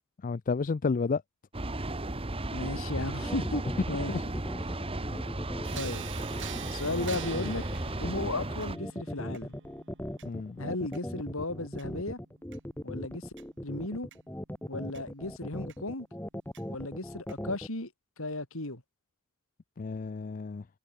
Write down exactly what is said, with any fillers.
او انت يا باشا انت اللي بدأت. ماشي يا عم. طيب السؤال بقى بيقول لك هو أطول جسر في العالم؟ مم. هل جسر البوابة الذهبية ولا جسر ميلو ولا جسر هونج كونج ولا جسر أكاشي كاياكيو؟ آه،